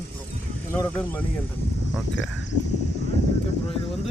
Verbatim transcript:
என்னோட பேர் Manikandan. Okay okay bro. இது வந்து